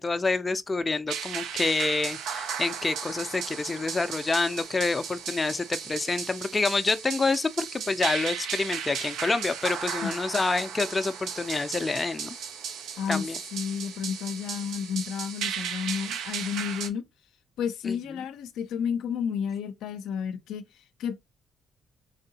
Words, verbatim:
tú vas a ir descubriendo como que en qué cosas te quieres ir desarrollando, qué oportunidades se te presentan, porque digamos yo tengo esto porque pues ya lo experimenté aquí en Colombia, pero pues uno no sabe qué otras oportunidades se le den, ¿no? Ay, También. sí, de pronto allá algún trabajo le salga a uno algo muy bueno. Pues sí, yo Ujú. la verdad estoy también como muy abierta a eso, a ver qué, qué